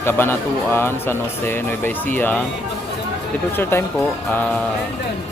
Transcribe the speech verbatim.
Cabanatuan, San Jose, Nueva Ecija. Departure time po, uh,